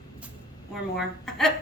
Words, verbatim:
or more.